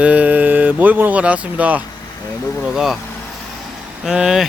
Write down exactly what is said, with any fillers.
에, 모의번호가 나왔습니다. 에, 모의번호가 에,